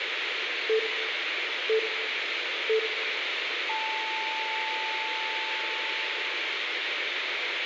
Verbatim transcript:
(no speech)